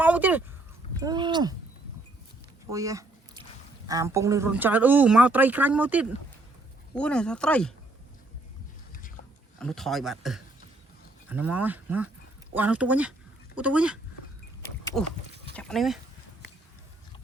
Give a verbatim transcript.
mau chứ. Ừ. Ôi à. À bông này rôn trời. Ừ mau tray khanh mau tiếp. Ui này sao tray. Nó thòi bạn. Ừ. Nó mau ấy. Nó. Ủa nó to nhá. Ủa to nhá. Ủa. Chặt này mày.